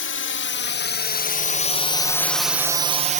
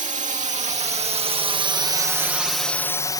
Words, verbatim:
(no speech)